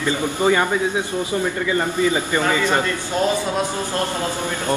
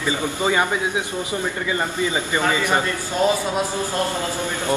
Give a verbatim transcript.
बिल्कुल। तो यहाँ पे जैसे सौ सौ मीटर के लंपी लगते होंगे, सौ सवा सौ सौ सवा सौ मीटर